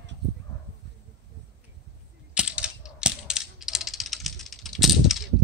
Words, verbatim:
(no speech)